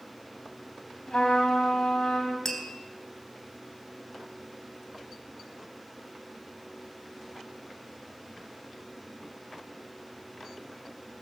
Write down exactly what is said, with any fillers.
(no speech)